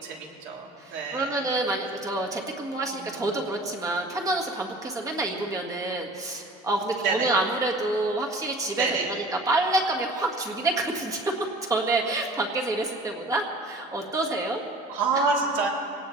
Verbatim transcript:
재밌죠. 네. 그러면은 만약에 저 재택근무하시니까 저도 그렇지만 편한 옷을 반복해서 맨날 입으면은 아 근데 저는 네네. 아무래도 확실히 집에서 네네. 일하니까 빨랫감이 확 줄긴 했거든요 전에 밖에서 일했을 때보다. 어떠세요? 아 진짜